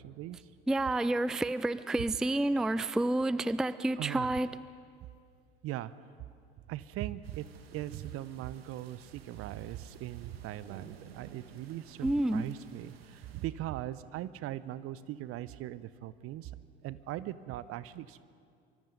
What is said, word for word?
Please. Yeah, your favorite cuisine or food that you Uh, tried. yeah, I think it is the mango sticky rice in Thailand. I, it really Mm. surprised me because I tried mango sticky rice here in the Philippines and I did not actually